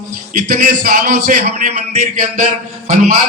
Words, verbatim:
इतने सालों से हमने मंदिर के अंदर हनुमान